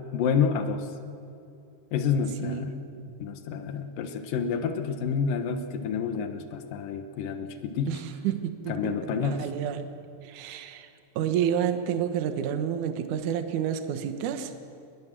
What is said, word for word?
bueno a dos. Esa es nuestra, Sí, nuestra percepción. Y aparte, pues también la edad que tenemos ya no es para estar ahí cuidando chiquitillos, cambiando pañales. vale, vale. Oye, Iván, tengo que retirarme un momentico a hacer aquí unas cositas.